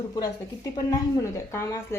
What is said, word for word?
भरपूर असतं, किती पण नाही म्हणू द्या, काम असलं